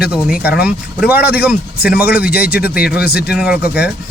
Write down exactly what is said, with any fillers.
തോന്നി. കാരണം ഒരുപാടധികം സിനിമകൾ വിജയിച്ചിട്ട് തിയേറ്റർ വിസിറ്റിങ്ങുകൾക്കൊക്കെ